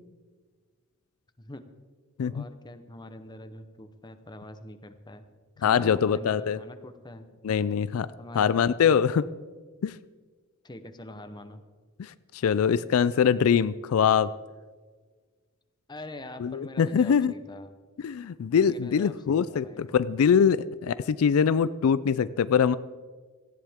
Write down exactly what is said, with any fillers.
और क्या हमारे अंदर है जो टूटता है पर आवाज नहीं करता है? हार जाओ तो खाना नहीं, बताते। खाना टूटता है। नहीं नहीं, हा, हमारे हार अंदर। मानते हो? ठीक है चलो हार मानो। चलो, इसका आंसर है ड्रीम, ख्वाब। अरे यार पर मेरा तो जवाब सही था। दिल, मेरा दिल जवाब सही हो था सकता भाई। पर दिल ऐसी चीज है ना, वो टूट नहीं सकता, पर हम